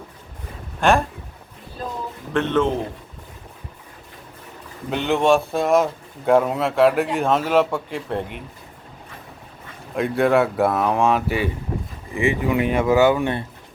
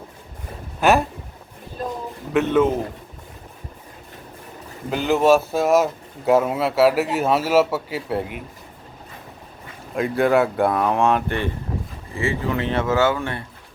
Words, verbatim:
ਹੈ ਬਿੱਲੂ ਬਿੱਲੂ ਬਸ ਆ ਗਰਮੀਆਂ ਕੱਢ ਗਈ ਸਮਝ ਲਾ ਪੱਕੇ ਪੈ ਗਈ। ਇੱਧਰ ਆ ਗਾਵਾਂ ਤੇ ਇਹ ਚੁਣੀਆਂ ਪ੍ਰਭ ਨੇ